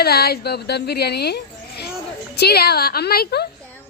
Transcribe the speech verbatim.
dum biryani చీరావా అమ్మాయికు